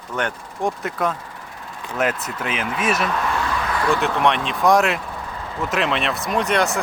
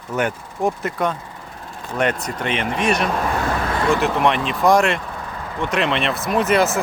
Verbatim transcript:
ел і ді-оптика, ел і ді Citroen Vision, протитуманні фари, утримання в смузі асистента.